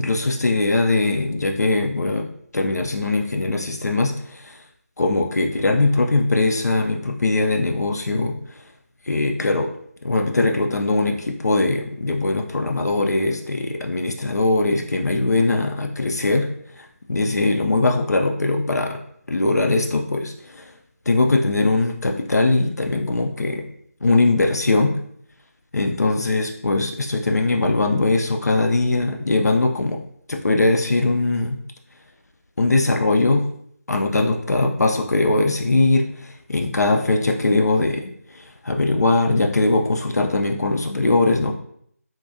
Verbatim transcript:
Incluso esta idea de, ya que voy a terminar siendo un ingeniero de sistemas, como que crear mi propia empresa, mi propia idea de negocio. Eh, claro, igualmente reclutando un equipo de, de buenos programadores, de administradores que me ayuden a, a crecer desde lo muy bajo, claro, pero para lograr esto, pues tengo que tener un capital y también como que una inversión. Entonces, pues estoy también evaluando eso cada día, llevando como, se podría decir, un, un desarrollo, anotando cada paso que debo de seguir, en cada fecha que debo de averiguar, ya que debo consultar también con los superiores, ¿no?